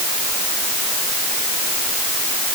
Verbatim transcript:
(no speech)